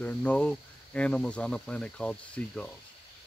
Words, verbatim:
There are no animals on the planet called seagulls.